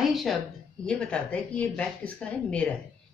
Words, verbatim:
आई शब्द ये बताता है कि ये बैग किसका है, मेरा है।